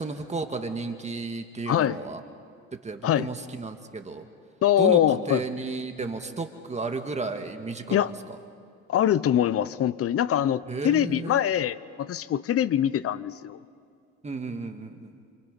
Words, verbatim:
その福岡で人気っていうのはい。は出て、は僕もい。好きなんですけど、どのおー、はい。家庭にでもストックあるぐらい身いや、近なんですか？あると思います、本当に。なんかあの、へテレビ、え。前、私こうテレビ見てたんですよ。うんうんうんうんうん。